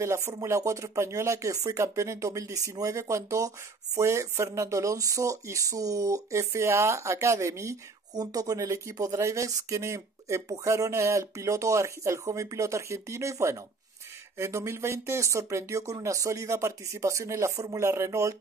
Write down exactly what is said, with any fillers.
de la Fórmula cuatro española, que fue campeón en dos mil diecinueve cuando fue Fernando Alonso y su F A Academy junto con el equipo Drivex, quienes empujaron al piloto, al joven piloto argentino. Y bueno, en dos mil veinte sorprendió con una sólida participación en la Fórmula Renault,